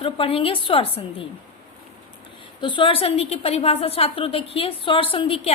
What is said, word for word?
तो पढ़ेंगे स्वर संधि। तो स्वर संधि की परिभाषा छात्रों देखिए, स्वर संधि क्या